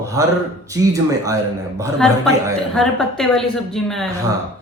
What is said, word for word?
हर चीज में आयरन है, भर भर के आयरन, हर पत्ते वाली सब्जी में आयरन। हाँ